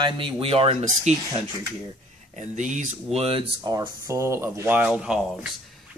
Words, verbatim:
Behind me, we are in mesquite country here, and these woods are full of wild hogs.